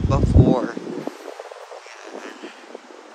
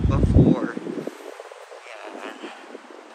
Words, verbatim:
before.